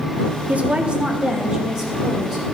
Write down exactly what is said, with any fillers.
His wife's not dead, she makes clothes.